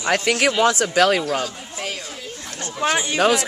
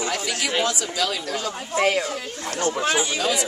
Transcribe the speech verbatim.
I think it wants a belly rub. I know, but that was